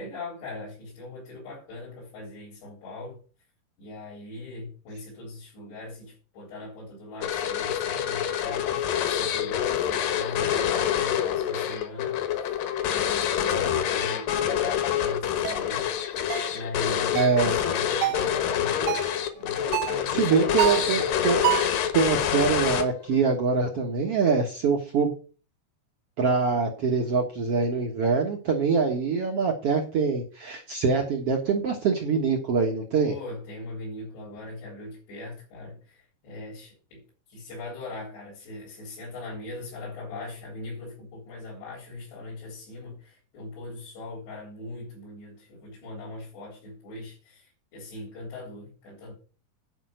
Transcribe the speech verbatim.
Legal, cara. Acho que a gente tem um roteiro bacana pra fazer aí em São Paulo. E aí, conhecer todos esses lugares, assim, tipo, botar na ponta do lápis. É, se bem que eu tô pensando aqui agora também, é, se eu for para Teresópolis aí no inverno, também aí é uma terra que tem certo, e deve ter bastante vinícola aí, não tem? Pô, tem uma vinícola agora que abriu aqui perto, cara. É, que você vai adorar, cara. Você, você senta na mesa, você olha pra baixo, a vinícola fica um pouco mais abaixo, o restaurante acima. Tem um pôr do sol, cara, muito bonito. Eu vou te mandar umas fotos depois. E assim, encantador, encantador.